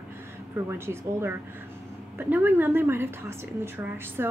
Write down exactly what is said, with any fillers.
for when she's older. But knowing them, they might have tossed it in the trash. So